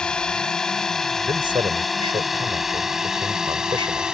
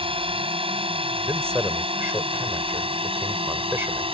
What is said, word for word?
Then suddenly a short tunnel appeared, the king found a fisherman.